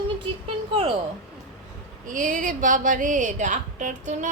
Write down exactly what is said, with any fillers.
তুমি ট্রিটমেন্ট করো? এ রে বাবা রে, ডাক্তার তো না।